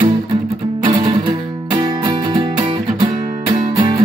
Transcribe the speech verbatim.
(no speech)